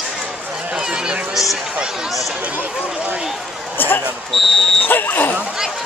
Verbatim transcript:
Down the